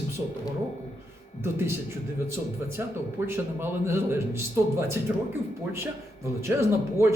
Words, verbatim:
сімсотого року до тисяча дев'ятсот двадцятого Польща не мала незалежність. сто двадцять років Польща, величезна Польща,